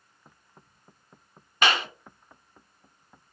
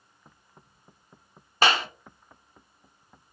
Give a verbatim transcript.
(no speech)